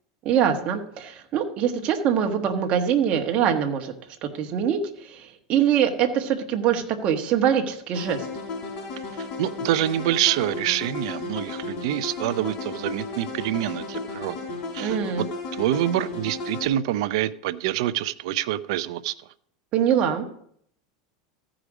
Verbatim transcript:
Ясно. Ну, если честно, мой выбор в магазине реально может что-то изменить. Или это все-таки больше такой символический жест? Ну, даже небольшое решение многих людей складывается в заметные перемены для природы. Вот М, твой выбор действительно помогает поддерживать устойчивое производство. поняла.